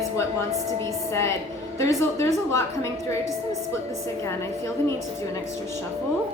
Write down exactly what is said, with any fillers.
what wants to be said. There's a, there's a lot coming through. I'm just going to split this again. I feel the need to do an extra shuffle.